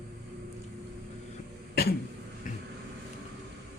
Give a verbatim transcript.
(no speech)